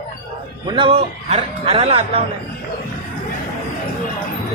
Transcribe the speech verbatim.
मुन्ना भाऊ हार हाराला हात लावून